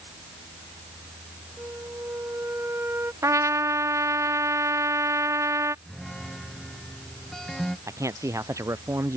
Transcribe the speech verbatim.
I can't see how such a reformed